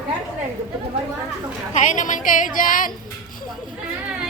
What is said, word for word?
Kain naman kayo dyan. Hi.